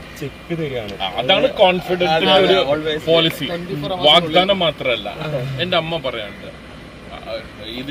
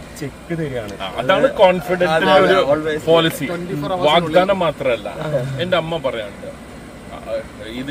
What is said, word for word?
Check തരികയാണ്. അതാണ് confidence policy. വാഗ്ദാനം മാത്രമല്ല. എന്റെ അമ്മ പറയാണ്ട് ഇത്